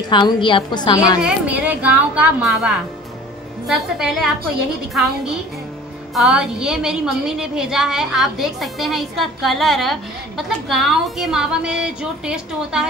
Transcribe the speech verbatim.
दिखाऊंगी आपको सामान। ये है मेरे गांव का मावा। सबसे पहले आपको यही दिखाऊंगी। और ये मेरी मम्मी ने भेजा है। आप देख सकते हैं इसका कलर, मतलब गांव के मावा में जो टेस्ट होता है